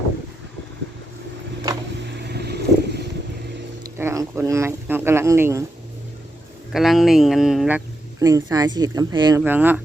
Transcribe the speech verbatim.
กำลังคนใหม่เนาะกำลังหนึ่งกำลังหนึ่งกันรักหนึ่งสายฉีดกำแพงแล้วเนาะ